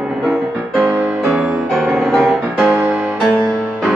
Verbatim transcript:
(no speech)